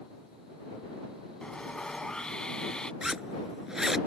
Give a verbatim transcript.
(no speech)